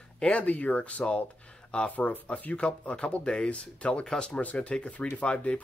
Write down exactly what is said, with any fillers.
and the uric salt uh, for a, a few couple, a couple days. Tell the customer it's going to take a three to five day